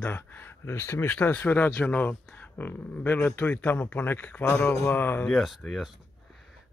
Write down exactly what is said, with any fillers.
Da, recite mi šta je sve rađeno, bilo je tu i tamo po nekih kvarova. Jeste, jeste.